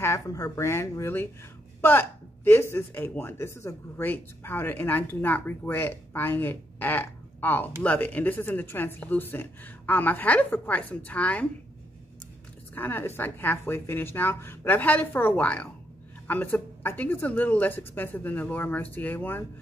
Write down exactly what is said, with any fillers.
have from her brand, really. But this is A one. This is a great powder, and I do not regret buying it at all. Love it. And this is in the translucent. Um, I've had it for quite some time. It's kind of, it's like halfway finished now, but I've had it for a while. Um, it's a, I think it's a little less expensive than the Laura Mercier one,